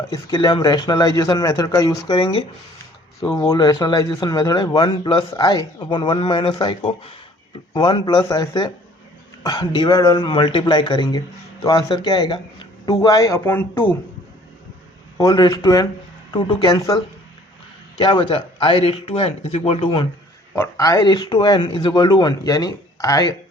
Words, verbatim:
इसके लिए हम रैशनलाइजेशन मेथड का यूज़ करेंगे। तो वो रैशनलाइजेशन मेथड है वन प्लस आई अपॉन वन माइनस आई को वन प्लस आई से डिवाइड और मल्टीप्लाई करेंगे। तो आंसर क्या आएगा, to I upon two whole raise to N, to two cancel, क्या बचा आई raise to N is equal to one, और आई raise to N is equal to one, यानी आई